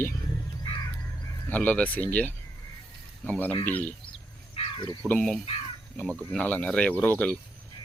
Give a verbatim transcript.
நல்லதை செய்யுங்க. நம்மளை நம்பி ஒரு குடும்பம், நமக்கு பின்னால் நிறைய உறவுகள்